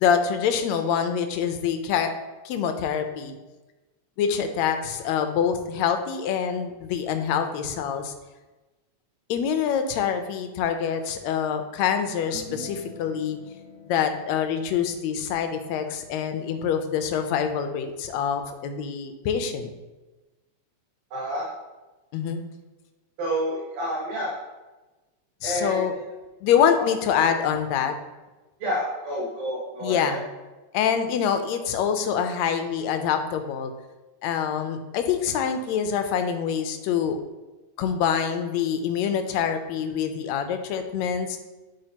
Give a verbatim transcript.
The traditional one, which is the ca- chemotherapy, which attacks uh, both healthy and the unhealthy cells. Immunotherapy targets uh, cancer specifically that uh, reduce the side effects and improve the survival rates of the patient. Mhm. So, do you want me to add on that? Yeah. And, you know, it's also a highly adaptable. Um, I think scientists are finding ways to combine the immunotherapy with the other treatments